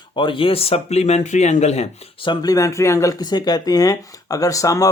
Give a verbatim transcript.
और ये supplementary angle हैं। सप्लीमेंट्री एंगल किसे कहते हैं? अगर सम